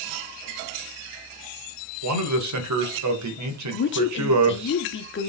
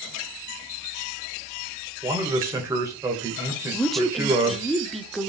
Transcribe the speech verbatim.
One of the centers of the ancient Quichua